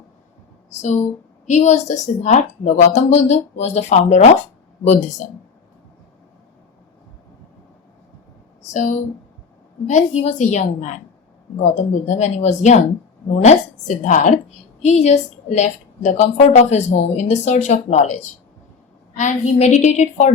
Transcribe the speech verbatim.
So he was the Siddhartha, the Gautam Buddha was the founder of Buddhism. So when he was a young man, Gautam Buddha, when he was young, known as Siddhartha, he just left the comfort of his home in the search of knowledge. And he meditated for